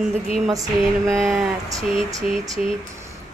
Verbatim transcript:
गंदगी मशीन में, छी छी छी।